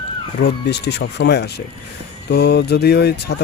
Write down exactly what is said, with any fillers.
রোদ বৃষ্টি সবসময় আসে। তো যদি ওই ছাতা